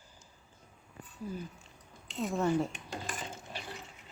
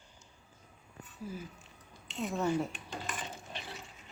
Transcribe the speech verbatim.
ఇదిగోండి